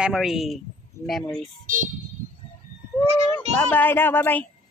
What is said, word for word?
memory memories. Bye bye daw, bye bye.